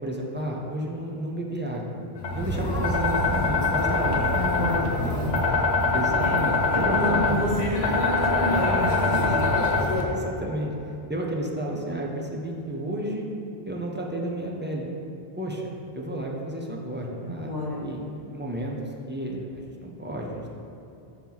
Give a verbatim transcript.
Por exemplo, ah, hoje não, não bebi água. Não deixar uma coisa exatamente. Exatamente. Deu aquele estalo assim, ah, eu percebi que hoje eu não tratei da minha pele. Poxa, eu vou lá e vou fazer isso agora. Ah, e momentos que a gente não pode,